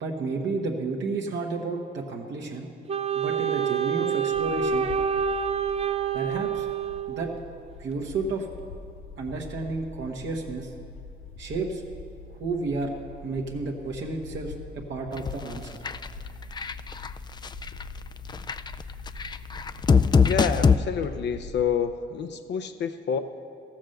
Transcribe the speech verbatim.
But maybe the beauty is not about the completion, but in the journey of exploration. Perhaps that pure suit of understanding consciousness shapes who we are, making the question itself a part of the answer. Yeah, absolutely. So let's push this for